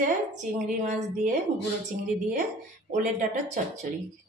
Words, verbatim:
চিংড়ি মাছ দিয়ে গুঁড়ো চিংড়ি দিয়ে ওলের ডাঁটার চচ্চড়ি।